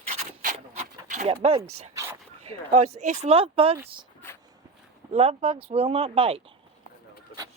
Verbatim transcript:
Yeah, bugs. Sure. Oh, it's, it's love bugs. Love bugs will not bite. I know, but it's